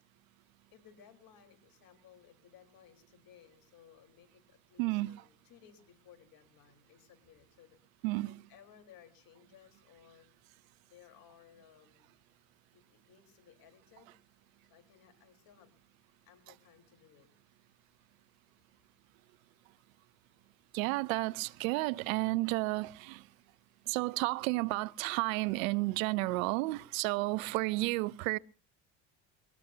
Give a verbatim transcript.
If the deadline, if example, if the deadline is today, so make it at least Hmm. um, two days before the deadline. I submit it so that Hmm. if ever there are changes or there are um, it, it needs to be edited, so I can ha- I still have ample time to do it. Yeah, that's good. And uh, so, talking about time in general, so for you, per